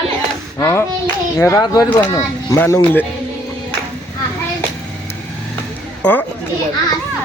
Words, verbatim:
हो रातभर बस्नु मानुङले